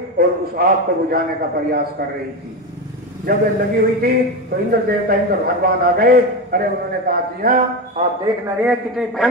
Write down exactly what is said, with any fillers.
और उस आग को बुझाने का प्रयास कर रही थी। जब लगी हुई थी तो इंद्र देवता इंद्र भगवान आ गए। अरे उन्होंने कहा जी हाँ, आप देख न रहे हैं कितनी